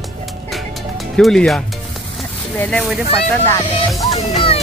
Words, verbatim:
क्यों लिया? मैंने मुझे पसंद आ गया।